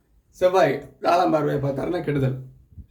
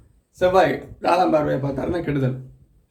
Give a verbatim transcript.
செவ்வாய் நாலாம் பார்வையை பார்த்தாருன்னா கெடுதல்.